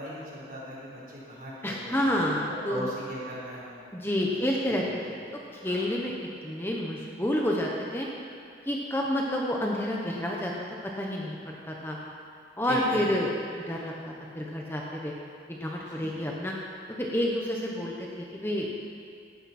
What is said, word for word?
पता ही नहीं चलता था कि बच्चे कहाँ खेल रहे हैं, हाँ, तो कौन सी गेम कर रहे हैं। जी, खेलते रहते थे। तो खेलने में इतने मशगूल हो जाते थे कि कब मतलब वो अंधेरा गहरा जाता था पता ही नहीं पड़ता था। और ठीक है। फिर डर लगता था फिर घर जाते हुए कि डाँट पड़ेगी अब ना, तो फिर एक-दूसरे से बोलते थे कि भई